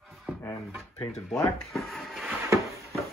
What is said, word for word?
and painted black.